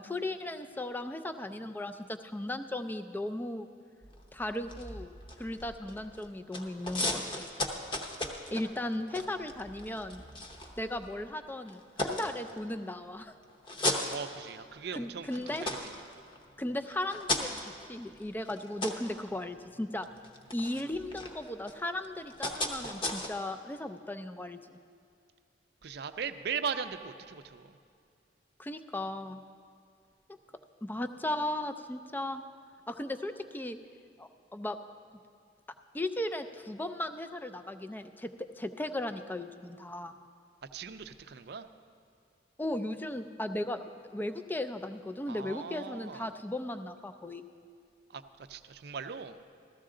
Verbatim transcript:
프리랜서랑 회사 다니는 거랑 진짜 장단점이 너무 다르고 둘 다 장단점이 너무 있는 것 같아요. 일단 회사를 다니면 내가 뭘 하던 한 달에 돈은 나와. 정확하네요. 그게 그, 엄청 근데 근데 사람들이랑 같이 일해가지고 너 근데 그거 알지? 진짜 일 힘든 거보다 사람들이 짜증나면 진짜 회사 못 다니는 거 알지? 그치. 아, 매일 매일 받아야 되는데 어떻게 버텨? 그니까 그니까 맞아 진짜. 아 근데 솔직히 어, 막 아, 일주일에 두 번만 회사를 나가긴 해. 재택, 재택을 하니까 요즘은 다. 아 지금도 재택하는 거야? 어 요즘 아 내가 외국계 회사 다니거든. 근데 아 외국계 회사는 다 두 번만 나가 거의. 아, 아 진짜 정말로?